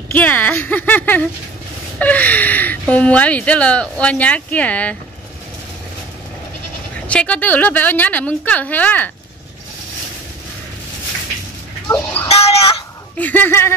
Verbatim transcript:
kia hôm qua bị tức là oan nhá kia sẽ có tự lúc bé oan nhá này mừng cỡ hết á.